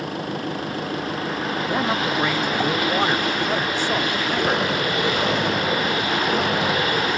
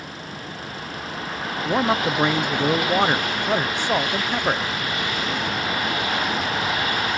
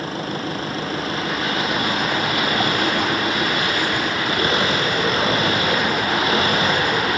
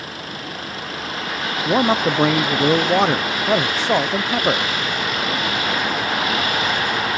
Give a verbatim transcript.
Warm up the brain with a little water, lemon, salt, and pepper.